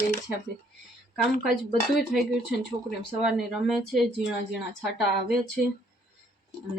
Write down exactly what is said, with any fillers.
બે છે આપણે કામકાજ બધું થઈ ગયું છે. છોકરીઓ સવારની રમે છે, ઝીણા ઝીણા છાંટા આવે છે